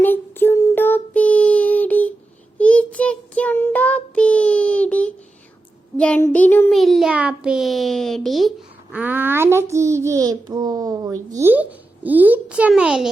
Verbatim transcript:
ആനയ്ക്കുണ്ടോ പേടി, ഈച്ചയ്ക്കുണ്ടോ പേടി, രണ്ടിനുമില്ല പേടി. ആന കീഴെ പോയി ഈച്ച മേലെ